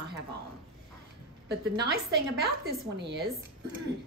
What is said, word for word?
I have on. But the nice thing about this one is